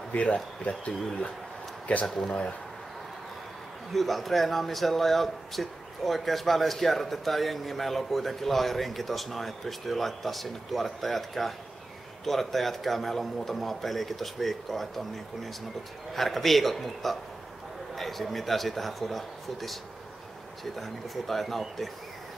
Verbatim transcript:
vire pidettyä yllä kesäkuun ajan? Hyvällä treenaamisella ja sitten oikeassa väleissä kierrätetään jengiä. Meillä on kuitenkin laaja rinki tossa noin, että pystyy laittaa sinne tuoretta jätkää. Tuoretta jätkää. Meillä on muutamaa peliäkin tossa viikkoa, että on niin, kuin niin sanotut härkäviikot, mutta ei siinä mitään, siitähän fuda, futis. Siitähän niin kuin futajat nauttii.